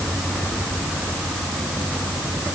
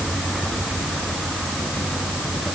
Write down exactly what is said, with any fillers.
(no speech)